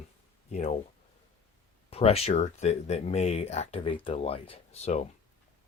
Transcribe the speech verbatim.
you know, pressure that, that may activate the light. So